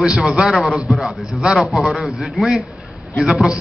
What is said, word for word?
Лише Азарова розбиратися. Азаров поговорив з людьми і запросив